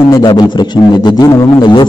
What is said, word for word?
ne double fraction ne de dina ba nga yo